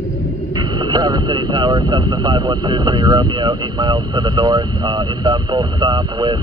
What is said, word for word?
Traverse City Tower, Cessna five one two three Romeo, eight miles to the north, uh, inbound full stop with